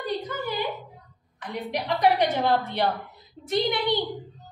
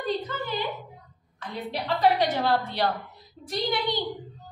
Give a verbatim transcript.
देखा है? अलिफ ने अकड़ के जवाब दिया, जी नहीं।